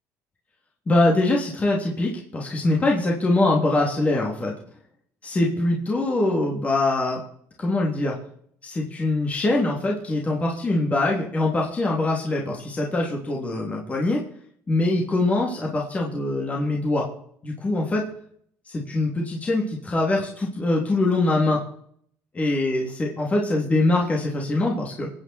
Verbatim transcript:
Bah, déjà, c'est très atypique parce que ce n'est pas exactement un bracelet, en fait. C'est plutôt, bah, comment le dire? C'est une chaîne, en fait, qui est en partie une bague et en partie un bracelet parce qu'il s'attache autour de ma poignée, mais il commence à partir de l'un de mes doigts. Du coup, en fait, c'est une petite chaîne qui traverse tout, heu, tout le long de ma main et c'est en fait, ça se démarque assez facilement parce que